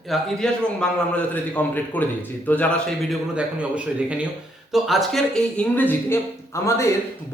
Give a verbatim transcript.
ইতিহাস এবং বাংলা আমরা যথারীতি কমপ্লিট করে দিয়েছি। তো যারা সেই ভিডিওগুলো দেখোনি অবশ্যই দেখে নিও। তো আজকের এই ইংরেজিতে আমাদের